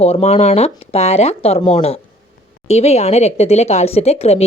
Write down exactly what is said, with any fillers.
ഹോർമോണാണ് പാരാതെർമോൺ. ഇവയാണ് രക്തത്തിലെ കാൽസ്യത്തെ ക്രമീകരിക്കുന്നത്.